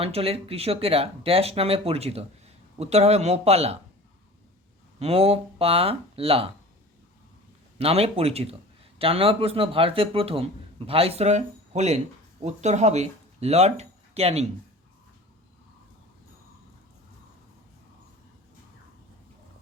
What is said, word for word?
অঞ্চলের কৃষকেরা ড্যাশ নামে পরিচিত? উত্তর হবে মোপালা, মোপালা নামে পরিচিত। চার নম্বর প্রশ্ন, ভারতের প্রথম ভাইসরয় হলেন? উত্তর হবে লর্ড ক্যানিং।